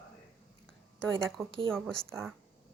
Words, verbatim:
তো এই দেখো কি অবস্থা।